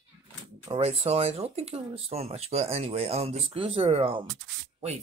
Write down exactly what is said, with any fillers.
Alright, so I don't think it'll restore much, but anyway, um, the screws are, um, wait.